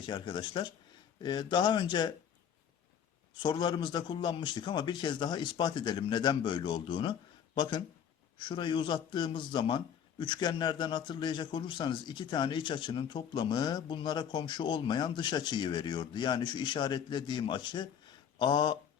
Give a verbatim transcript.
Arkadaşlar daha önce sorularımızda kullanmıştık ama bir kez daha ispat edelim neden böyle olduğunu. Bakın şurayı uzattığımız zaman üçgenlerden hatırlayacak olursanız iki tane iç açının toplamı bunlara komşu olmayan dış açıyı veriyordu. Yani şu işaretlediğim açı A